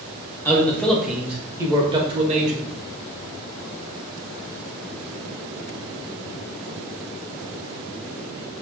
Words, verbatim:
Out in the Philippines, he worked up to a major.